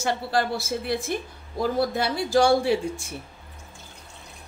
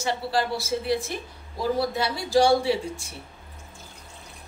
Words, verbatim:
Pressure cooker বসিয়ে দিয়েছি, ওর মধ্যে আমি জল দিয়ে দিচ্ছি।